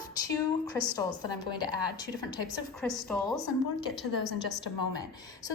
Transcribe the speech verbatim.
two crystals that I'm going to add, two different types of crystals, and we'll get to those in just a moment. So